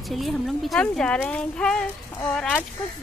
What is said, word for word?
चलिए हम लोग भी हम जा रहे हैं घर और आज कुछ